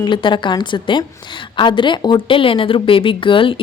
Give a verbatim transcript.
ತಿಂಗಳ ತರ ಕಾಣಿಸುತ್ತೆ. ಆದ್ರೆ ಹೊಟ್ಟೆಲಿ ಏನಾದರೂ ಬೇಬಿ ಗರ್ಲ್